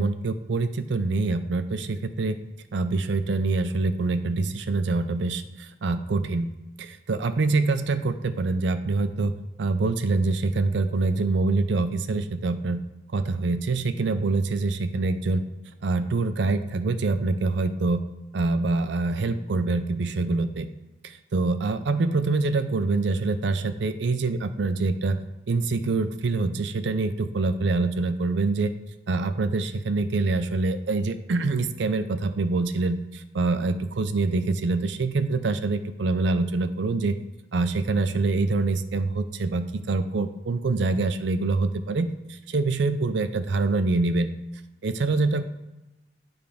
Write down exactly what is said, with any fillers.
এমন কেউ পরিচিত নেই আপনার। তো সেক্ষেত্রে আ বিষয়টা নিয়ে আসলে কোনো একটা ডিসিশন এ যাওয়াটা বেশ আ কঠিন। তো আপনি যে কাজটা করতে পারেন যে আপনি হয়তো আ বলছিলেন যে সেখানকার কোনো একজন মোবিলিটি অফিসারের সাথে আপনার কথা হয়েছে। সে কিনা বলেছে যে সেখানে একজন আ ট্যুর গাইড থাকবে যে আপনাকে হয়তো আ বা আ হেল্প করবে আরকি বিষয়গুলোতে। তো আ আপনি প্রথম এ যেটা করবেন যে আসলে তার সাথে এই যে আপনার যে একটা ইনসিকিউর ফিল হচ্ছে সেটা নিয়ে একটু খোলাখুলি আলোচনা করবেন যে আ আপনাদের সেখানে গেলে আসলে এই যে স্ক্যাম এর কথা আপনি বলছিলেন বা একটু খোঁজ নিয়ে দেখেছিলেন। তো সেক্ষেত্রে তার সাথে একটু খোলামেলা আলোচনা করুন যে আ সেখানে আসলে এই ধরনের স্ক্যাম হচ্ছে বা কি কার কো কোন, কোন জায়গায় আসলে এগুলো হতে পারে সে বিষয়ে পূর্বে একটা ধারণা নিয়ে নিবেন। এছাড়াও যেটা